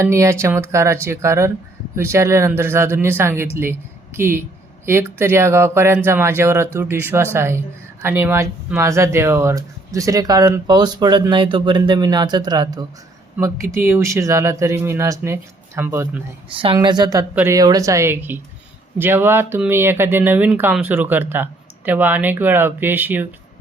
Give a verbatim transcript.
त्यांनी या चमत्काराचे कारण विचारल्यानंतर साधूंनी सांगितले की एक तर या गावकऱ्यांचा माझ्यावर अतूट विश्वास आहे आणि मा माझा देवावर, दुसरे कारण पाऊस पडत नाही तोपर्यंत मी नाचत राहतो, मग किती उशीर झाला तरी मी नाचणे थांबवत नाही. सांगण्याचं तात्पर्य एवढंच आहे की जेव्हा तुम्ही एखादे नवीन काम सुरू करता तेव्हा अनेक वेळा अपयशी